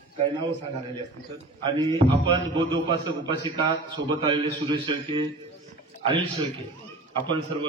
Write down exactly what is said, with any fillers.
काही नावं सांगणार आली असते सर. आणि आपण बौद्ध उपासक उपासिका सोबत आलेले सुरेश शेळके, अनिल शेळके, आपण सर्व